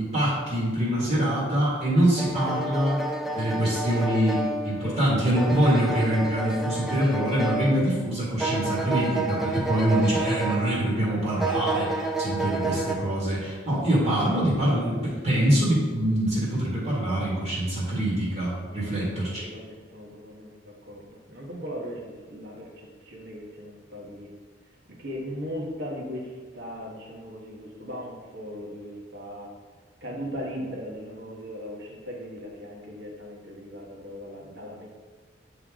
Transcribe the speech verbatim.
pacchi in prima serata e non si parla delle questioni importanti. Io non voglio che venga diffuso per errore, ma venga diffusa coscienza critica, perché poi uno dice eh, ma non è che dobbiamo parlare sempre di queste cose. No, io parlo, di parlo penso che se ne potrebbe parlare in coscienza critica, rifletterci. Anche un po' la percezione che siamo stati, perché molta di questa, diciamo così, questo downfall, questa caduta libera, diciamo così, della coscienza critica si è anche direttamente derivata dalla, dalla